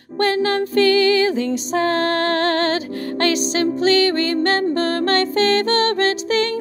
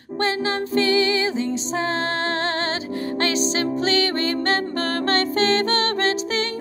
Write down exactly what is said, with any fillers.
When I'm feeling sad, I simply remember my favorite thing.